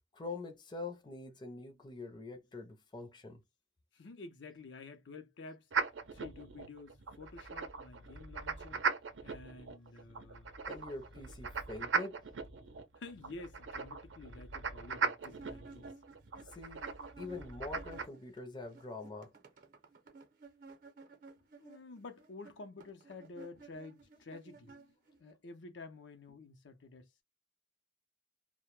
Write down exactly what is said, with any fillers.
Chrome itself needs a nuclear reactor to function. Exactly. I had twelve tabs, YouTube videos, Photoshop, my game launcher, and And your P C fainted? uh, yes, dramatically like a Bollywood climaxes. See, even modern computers have drama. Mm, but old computers had uh, tra- tragedy. Uh, every time when you inserted a